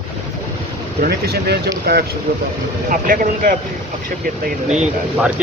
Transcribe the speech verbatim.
प्रणिती शिंदे यांच्यावर काय आक्षेप होता? आपल्याकडून काय आक्षेप घेतला गेला नाही? भारतीय